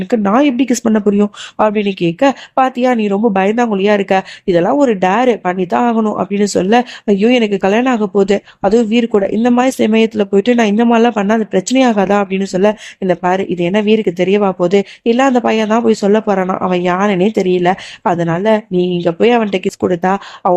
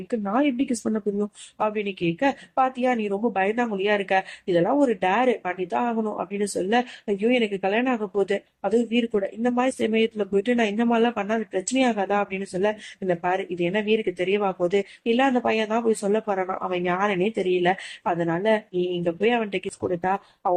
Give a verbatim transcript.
நான் எப்படி கிஸ் பண்ண புரியும் அப்படின்னு கேட்க, பாத்தியா நீ ரொம்ப பயந்தாங்குழியா இருக்க, இதெல்லாம் ஒரு டேரு பண்ணித்தான் ஆகணும் அப்படின்னு சொல்ல, ஐயோ எனக்கு கல்யாணம் ஆக போகுது, அதுவும் வீர் கூட, இந்த மாதிரி சமயத்துல போயிட்டு நான் இந்த மாதிரிலாம் பண்ணா அது பிரச்சனை ஆகாதா அப்படின்னு சொல்ல, இந்த பாரு இது என்ன வீருக்கு தெரியவா போகுது, இல்ல அந்த பையன் தான் போய் சொல்ல போறானா, அவன் யாருன்னே தெரியல, அதனால நீ இங்க போய் அவன்கிட்ட கிஸ் கொடுத்தா அவன்